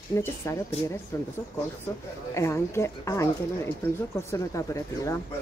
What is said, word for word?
necessario aprire il pronto soccorso e anche, anche il pronto soccorso in età operativa.